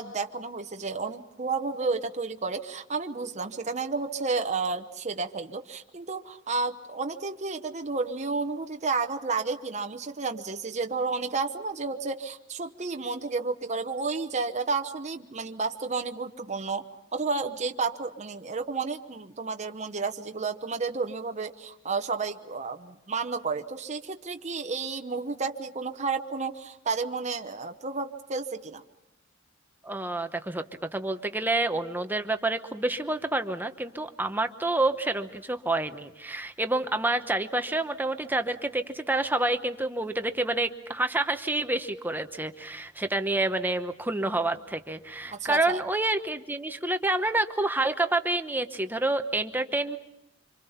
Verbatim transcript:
দেখানো হইছে যে অনেক ভুয়াভাবে ওইটা তৈরি করে। আমি বুঝলাম সেটা নাইলে হচ্ছে আ সে দেখাইলো। কিন্তু আ অনেকের কি এটাতে ধর্মীয় অনুভূতিতে আঘাত লাগে কিনা আমি সেটা জানতে চাইছি। যে ধরো অনেকে আছে না যে হচ্ছে সত্যিই মন থেকে ভক্তি করে এবং ওই জায়গাটা আসলেই মানে বাস্তবে অনেক গুরুত্বপূর্ণ। অথবা যেই পাথর মানে এরকম অনেক উম তোমাদের মন্দির আছে যেগুলো তোমাদের ধর্মীয়ভাবে আ সবাই আ মান্য করে। তো সেই ক্ষেত্রে কি এই মুভিটা কি কোনো খারাপ কোনো তাদের মনে আ প্রভাব ফেলছে কিনা? আহ দেখো, সত্যি কথা বলতে গেলে অন্যদের ব্যাপারে খুব বেশি বলতে পারবো না, কিন্তু আমার তো সেরকম কিছু হয়নি। এবং আমার চারিপাশে মোটামুটি যাদেরকে দেখেছি তারা সবাই কিন্তু মুভিটা দেখে মানে হাসাহাসি বেশি করেছে সেটা নিয়ে, মানে ক্ষুণ্ণ হওয়ার থেকে। আচ্ছা, আচ্ছা। কারণ ওই আর কি, জিনিসগুলোকে আমরা না খুব হালকাভাবেই নিয়েছি। ধরো, এন্টারটেন